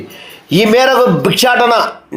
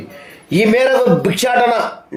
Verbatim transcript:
ఈ మేరకు భిక్షాటన